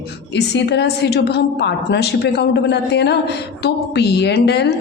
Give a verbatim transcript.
इसी तरह से जब हम पार्टनरशिप अकाउंट बनाते हैं ना, तो पी एंड एल